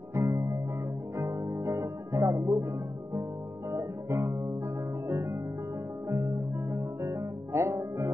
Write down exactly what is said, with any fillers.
Started moving. And